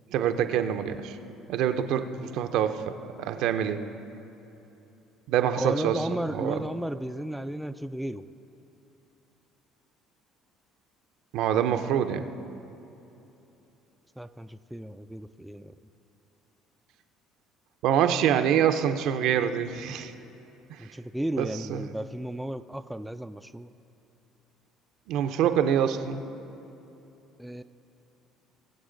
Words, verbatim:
اعتبر كأنه ما جاش. اعتبر الدكتور مصطفى توفى، هتعمل ايه؟ ده ما هو حصلش الواد اصلا. عمر الواد هو عمر بيزن علينا نشوف غيره. ما هو ده المفروض يعني. مش عارف هنشوف فيه غيره في ايه. ما اعرفش يعني ايه اصلا تشوف غيره دي. نشوف غيره بس يعني يبقى في ممول اخر لهذا المشروع. هو مشروع كان ايه اصلا؟ إيه،